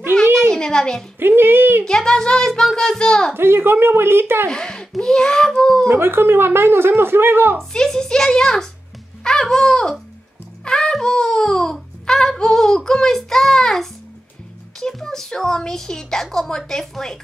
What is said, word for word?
¡Pini! Nadie me va a ver. ¡Pini! ¿Qué pasó, esponjoso? Ya llegó mi abuelita. ¡Mi abu! Me voy con mi mamá y nos vemos luego. Sí, sí, sí, adiós. ¡Abu! ¡Abu! ¡Abu! ¿Cómo estás? ¿Qué pasó, mijita? ¿Cómo te fue?